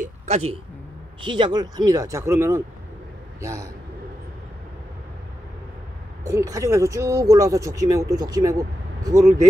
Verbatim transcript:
까지 시작을 합니다. 자, 그러면은 야 콩 파종해서 쭉 올라와서 적심하고 또 적심하고 그거를 내